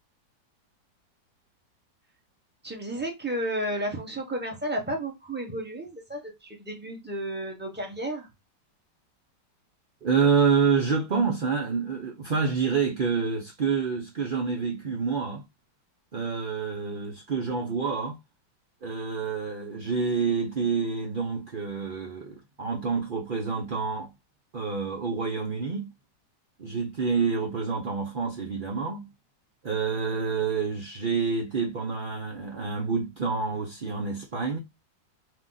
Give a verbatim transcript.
Tu me disais que la fonction commerciale a pas beaucoup évolué, c'est ça, depuis le début de nos carrières? Heu, je pense, hein, heu, enfin, je dirais que ce que ce que j'en ai vécu moi, heu, ce que j'en vois, heu, j'ai été donc, heu, en tant que représentant, heu, au Royaume-Uni. J'étais représentant en France évidemment. Heu, j'ai été pendant un un bout de temps aussi en Espagne.